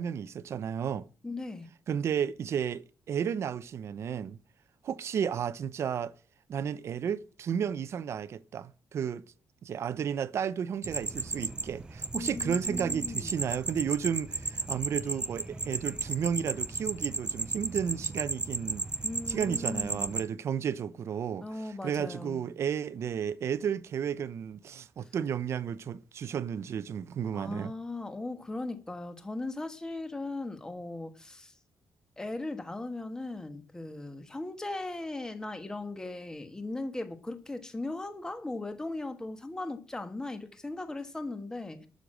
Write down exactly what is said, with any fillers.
명이 있었잖아요. 네. 근데 이제 애를 낳으시면은 혹시 아 진짜 나는 애를 두 명 이상 낳아야겠다. 그 이제 아들이나 딸도 형제가 있을 수 있게 혹시 그런 생각이 음, 드시나요? 근데 요즘 아무래도 뭐 애- 애들 두 명이라도 키우기도 좀 힘든 시간이긴 시간이잖아요. 음, 아무래도 경제적으로. 어, 맞아요. 그래가지고 애, 네, 애들 계획은 어떤 영향을 줘- 주셨는지 좀 궁금하네요. 아, 어, 그러니까요. 저는 사실은, 어, 애를 낳으면은 그 형제나 이런 게 있는 게 뭐 그렇게 중요한가? 뭐 외동이어도 상관없지 않나? 이렇게 생각을 했었는데,